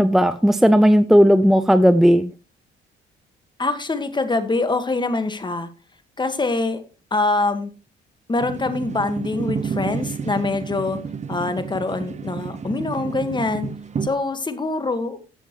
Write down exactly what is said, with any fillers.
Ba, kumusta naman yung tulog mo kagabi? Actually, kagabi okey naman siya. Kasi, um, meron kaming bonding with friends na medyo, ah, nagkaroon na uminom, ganyan. So, siguro